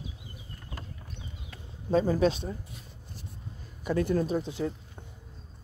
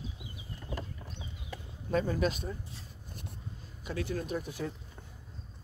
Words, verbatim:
Lijkt me het beste. Ik ga niet in een drukte zitten.